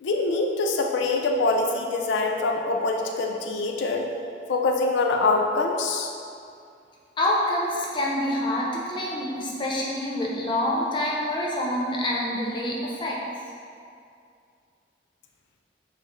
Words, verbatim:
We need to separate a policy design from a political theater, focusing on outcomes. Outcomes can be hard to claim, especially with long time horizon and delay effects.